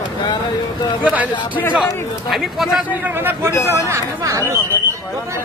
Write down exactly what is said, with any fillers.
हामी पचास मिटर भन्दा बढी छ भने हाम्रोमा हाल्नु